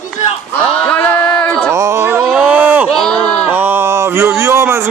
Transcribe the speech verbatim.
야야야! 아, 위험한